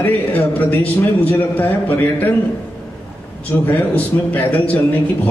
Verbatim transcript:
हमारे प्रदेश में मुझे लगता है पर्यटन जो है उसमें पैदल चलने की